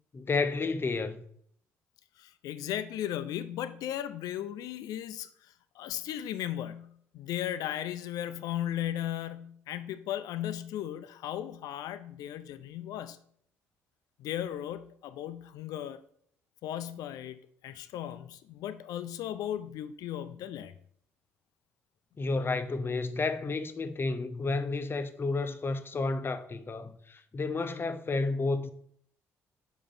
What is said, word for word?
deadly there. Exactly, Ravi. But their bravery is uh, still remembered. Their diaries were found later, and people understood how hard their journey was. They wrote about hunger, frostbite, and storms, but also about beauty of the land. You're right, Umesh. That makes me think when these explorers first saw Antarctica, they must have felt both